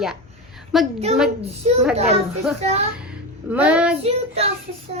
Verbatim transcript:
Yeah. Mag, mag, mag, ano. Mag,